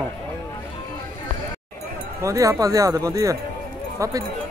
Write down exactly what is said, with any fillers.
Bom dia, rapaziada, bom dia. Só pedir.